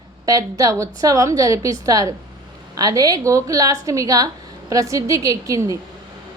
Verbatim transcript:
పెద్ద ఉత్సవం జరిపిస్తారు. అదే గోకులాష్టమిగా ప్రసిద్ధికెక్కింది.